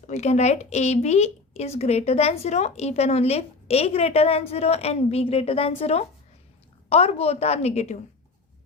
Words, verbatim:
we can write A B is greater than zero if and only if A greater than zero and B greater than zero, or both are negative.